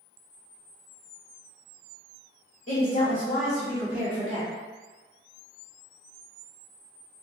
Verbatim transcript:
It is doubtless wise to be prepared for death.